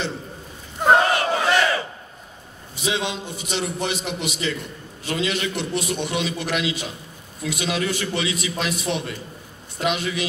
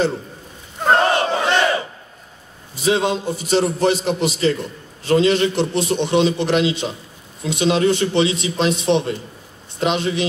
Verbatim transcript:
Wzywam oficerów Wojska Polskiego, żołnierzy Korpusu Ochrony Pogranicza, funkcjonariuszy Policji Państwowej, Straży Więziennej,